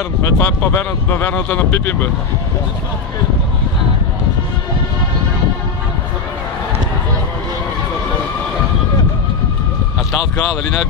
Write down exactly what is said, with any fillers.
Het vai para a Verna está na Pipimba. A tal grado ali, né?